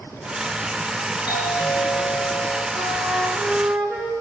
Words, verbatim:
(no speech)